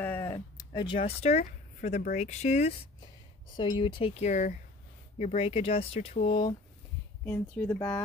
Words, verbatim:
uh, adjuster for the brake shoes. So you would take your your brake adjuster tool in through the back.